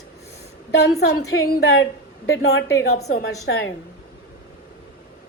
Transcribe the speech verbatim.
done something that did not take up so much time.